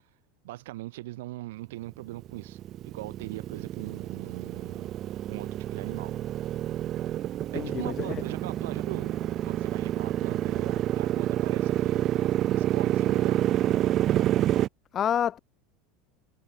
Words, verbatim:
basicamente eles não, não tem nenhum problema com isso. Igual teria, por exemplo, um outro tipo de animal. É tipo uma planta, já viu uma planta, já viu? Ah,